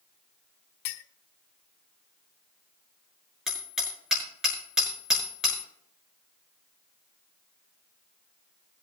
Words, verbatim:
(no speech)